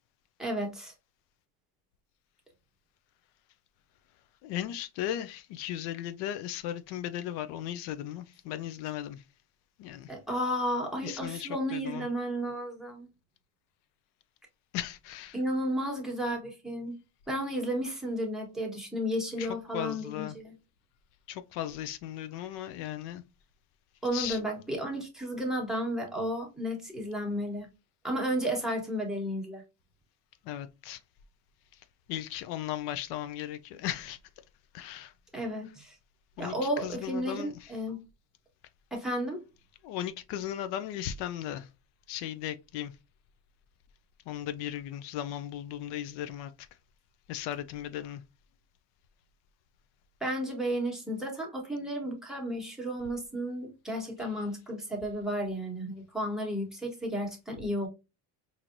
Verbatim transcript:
Evet. En üstte iki yüz ellide Esaretin Bedeli var. Onu izledin mi? Ben izlemedim. Yani E, Aa, ay ismini asıl çok onu duydum ama. izlemen lazım. İnanılmaz güzel bir film. Ben onu izlemişsindir net diye düşündüm. Yeşil Yol Çok falan fazla deyince. çok fazla ismini duydum ama yani Onu hiç. da bak, bir on iki Kızgın Adam ve o net izlenmeli. Ama önce Esaretin Bedeli'ni izle. Evet. İlk ondan başlamam gerekiyor. Evet. Ya on iki o Kızgın Adam filmlerin e, efendim? on iki Kızgın Adam listemde. Şeyi de ekleyeyim. Onu da bir gün zaman bulduğumda izlerim artık. Esaretin Bedeli'ni. Bence beğenirsin. Zaten o filmlerin bu kadar meşhur olmasının gerçekten mantıklı bir sebebi var yani. Hani puanları yüksekse gerçekten iyi